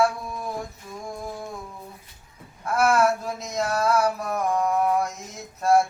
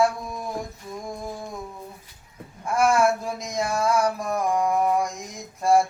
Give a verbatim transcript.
આવું છું આ દુનિયામાં ઈચ્છા